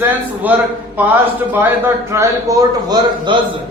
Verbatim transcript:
were passed by the trial court were thus